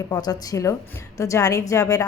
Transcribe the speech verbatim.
পচাচ্ছিল। তো জারিফ যাবে